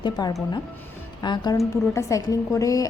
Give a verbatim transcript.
পারবো না, কারণ পুরোটা সাইক্লিং করে